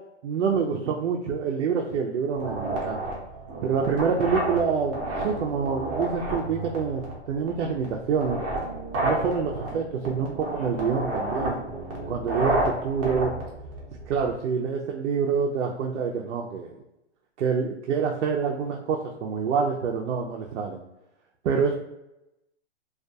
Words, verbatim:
no me gustó mucho. El libro sí, el libro me encanta. Pero la primera película, sí, como dices tú, vi que tenía muchas limitaciones. No solo en los efectos, sino un poco en el guión también. Cuando llega al futuro, claro, si lees el libro te das cuenta de que no, que, que él quiere hacer algunas cosas como iguales, pero no, no le salen. Pero es